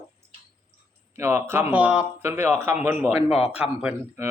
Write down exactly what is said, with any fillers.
ออกคำเพิ่นไปออกคำเพิ่นบอกเพิ่นบอกคำเพิ่น